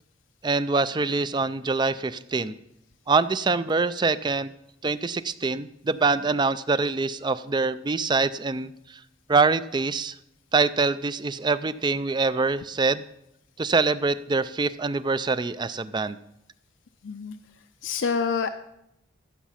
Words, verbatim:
and was released on July fifteenth. On December second, twenty sixteen, the band announced the release of their B-sides and rarities titled This Is Everything We Ever Said to celebrate their fifth anniversary as a band. So